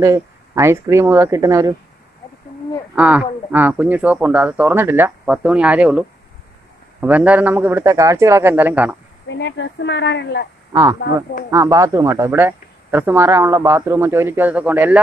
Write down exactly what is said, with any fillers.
ഇത് ഐസ്ക്രീം ഇതൊക്കെ കിട്ടുന്ന ഒരു ആ ആ കുഞ്ഞു ഷോപ്പുണ്ട്. അത് തുറന്നിട്ടില്ല, പത്ത് മണി ആരേ ഉള്ളൂ. അപ്പോൾ എന്തായാലും നമുക്ക് ഇവിടുത്തെ കാഴ്ചകളൊക്കെ എന്തായാലും കാണാം. ആ ആ ബാത്റൂം കേട്ടോ, ഇവിടെ ഡ്രസ്സ് മാറാനുള്ള ബാത്റൂമും ടോയ്ലറ്റും അതൊക്കെ ഉണ്ട്. എല്ലാ